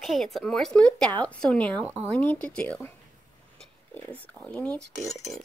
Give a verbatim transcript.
Okay, it's more smoothed out, so now all I need to do is, all you need to do is